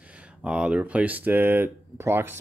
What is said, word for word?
Uh, they replaced it approximately